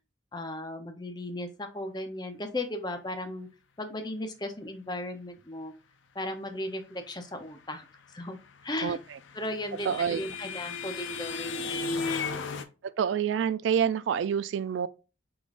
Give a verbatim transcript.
ah, maglilinis ako ganyan. Kasi 'di ba parang 'pag malinis kasi yung environment mo, parang magre-reflect siya sa utak. So, Correct, pero yun din totoo talaga yung yan. kailangan ko din gawin. Totoo yan, kaya naku ayusin mo.